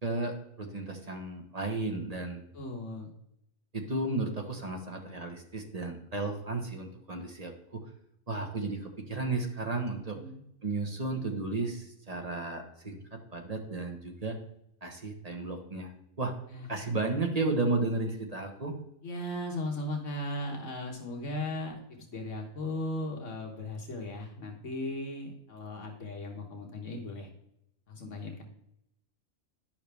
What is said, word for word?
ke rutinitas yang lain dan Betul. itu menurut aku sangat-sangat realistis dan relevan sih untuk kondisi aku. Wah, aku jadi kepikiran nih sekarang untuk Mhm. menyusun to do list secara singkat, padat, dan juga kasih time block-nya. Wah, Nah. makasih banyak ya udah mau dengerin cerita aku. Ya, sama-sama Kak, eee, semoga tips dari aku, eee, berhasil ya. Nanti kalau ada yang mau kamu tanyain boleh langsung tanyain, Kak.